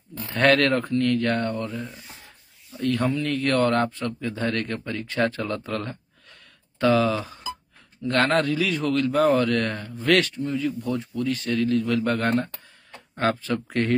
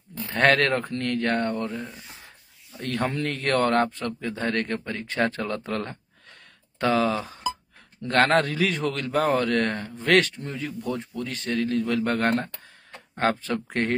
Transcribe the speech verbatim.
धैर्य रखनी जा और ई हमनी के और आप सबके धैर्य के परीक्षा चलत रहा। तो गाना रिलीज हो गई बा और वेस्ट म्यूजिक भोजपुरी से रिलीज भइल बा गाना आप सबके